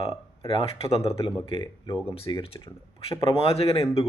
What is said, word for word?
രാഷ്ട്രതന്ത്രത്തിലുമൊക്കെ ലോകം സ്വീകരിച്ചിട്ടുണ്ട്. പക്ഷെ പ്രവാചകൻ എന്തുകൊണ്ട്